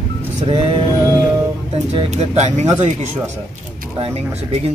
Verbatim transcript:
दुसरे त्यांचे टायमिंगाचो एक इश्यू आसा. टायमिंग मातशें बेगीन